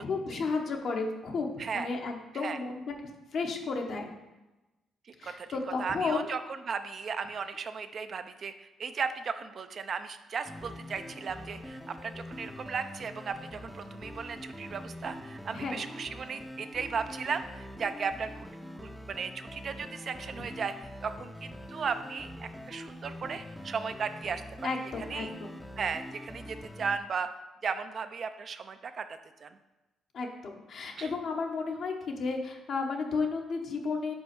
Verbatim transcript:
খুব সাহায্য করে। খুব হ্যাঁ, মানে একদম হ্যাঁ। মনটাকে ফ্রেশ করে দেয়। ঠিক কথা, তো ঠিক কথা। আমিও তখন যখন ভাবি, আমি অনেক সময় এটাই ভাবি যে, এই যে আপনি যখন বলছেন, আমি জাস্ট বলতে চাইছিলাম যে, আপনার যখন এরকম লাগছে এবং আপনি যখন প্রথম এই বললেন ছুটির ব্যবস্থা, আমি হ্যাঁ, বেশ খুশি মনেই এটাই ভাবছিলাম যে, আগে আপনার খু খু মানে ছুটিটা যদি স্যাংশন হয়ে যায়, তখন কিন্তু আপনি একটা সুন্দর করে সময় কাটিয়ে আসতে পারেন। একদম, যেখানেই একদম, হ্যাঁ, যেখানেই যেতে চান বা যেমনভাবেই আপনার সময়টা কাটাতে চান। একদম। এবং আমার মনে হয় কি যে আ মানে দৈনন্দিন জীবনে